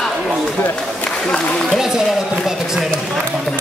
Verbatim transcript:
Kyllä se on alettu päätökseen.